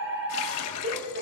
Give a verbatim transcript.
(no speech)